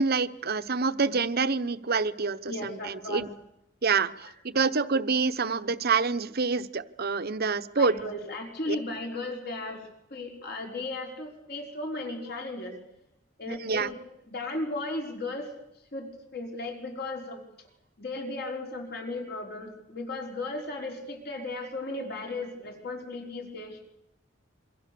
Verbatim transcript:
like uh, some of the gender inequality also Yes, of sometimes it, course. yeah, it also could be some of the challenge faced uh, in the By sports. girls. Yeah. Actually, by girls, they are fa- uh, they have to face so many challenges. In, Mm, yeah. in than boys, girls should face like because of, they'll be having some family problems because girls are restricted. There are so many barriers, responsibilities. They